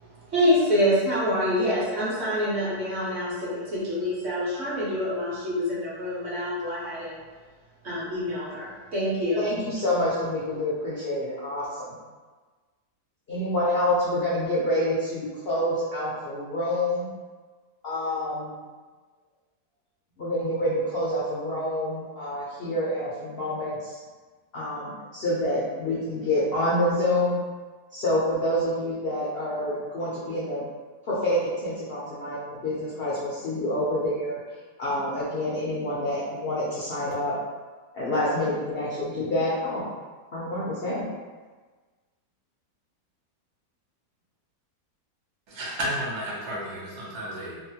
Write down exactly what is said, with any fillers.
Hey sis, how are you? Yes, I'm signing up now, and I'll send it to Jaleesa. I was trying to do it while she was in the room, but I'll go ahead and um, email her. Thank you. Thank you so much, Lamika. We appreciate it. Awesome. Anyone else? We're going to get ready to close out the room. Um, we're going to get ready to close out the room uh, here in a few moments um, so that we can get on the Zoom. So for those of you that are going to be in the prophetic intensive on tonight on the business class, we'll see you over there. Um, again, anyone that wanted to sign up at last minute, you can actually do that. Oh, Prophet Marcus, hey. I don't know. I have a car here. Sometimes they